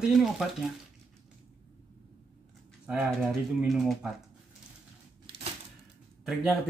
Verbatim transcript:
Ini obatnya. Saya hari-hari itu minum obat. Triknya